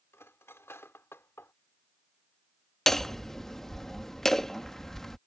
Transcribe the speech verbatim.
(no speech)